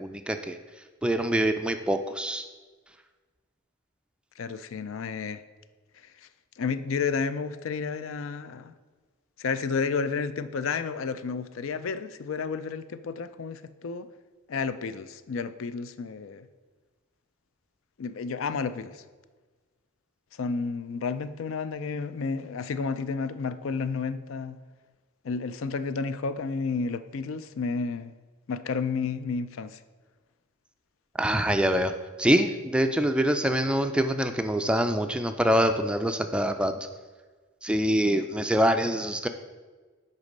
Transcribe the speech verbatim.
única que pudieron vivir muy pocos. Claro, sí, ¿no? Eh, a mí, yo creo que también me gustaría ir a ver a... O sea, a ver si tuviera que volver en el tiempo atrás, a lo que me gustaría ver, si pudiera volver en el tiempo atrás, como dices tú, es a los Beatles. Yo a los Beatles me... Yo amo a los Beatles. Son realmente una banda que, me, así como a ti te mar, marcó en los noventa el, el soundtrack de Tony Hawk, a mí los Beatles me marcaron mi, mi infancia. Ah, ya veo. Sí, de hecho los Beatles también hubo un tiempo en el que me gustaban mucho y no paraba de ponerlos a cada rato. Sí, me sé varias de sus canciones.